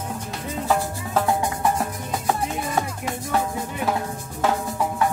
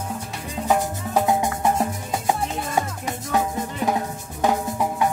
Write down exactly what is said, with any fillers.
(no speech)